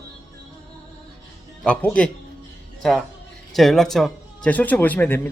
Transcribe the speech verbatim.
아 포기. 자 제 연락처 제 쇼츠 보시면 됩니다.